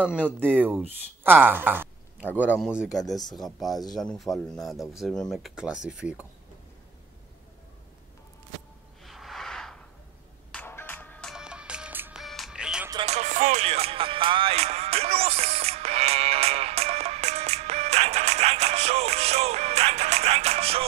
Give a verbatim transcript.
Ah, meu Deus. Ah. Agora a música desse rapaz, eu já não falo nada. Vocês mesmo é que classificam. Eu tranca folha. Ai, nossa. Tranca, tranca, show, show. Tranca, tranca, show.